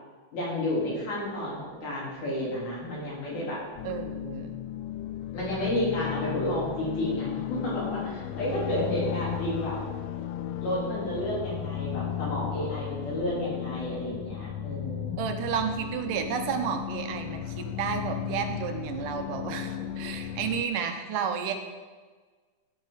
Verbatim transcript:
ยังอยู่ในขั้นตอนของการเทรนอะนะมันยังไม่ได้แบบเออมันยังไม่มีการเอาไปทดลองจริงๆอะว่าแบบว่าเฮ้ยถ้าเกิดเหตุการณ์จริงแบบรถมันจะเลือกยังไงแบบสมอง เอ ไอ มันจะเลือกยังไงอะไรอย่างเงี้ยเออเออเธอลองคิดดูเดชถ้าสมอง เอ ไอ มันคิดได้แบบแยบยลอย่างเราแบบว่าไอ้นี่นะเราแย